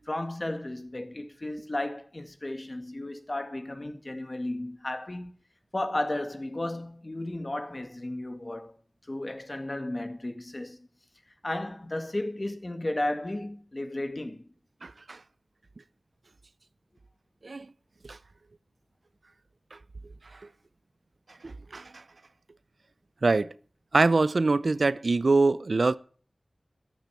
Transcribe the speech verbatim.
from self respect. It feels like inspirations. You start becoming genuinely happy for others because you're not measuring your worth through external matrices. And the shift is incredibly liberating. Right. I've also noticed that ego love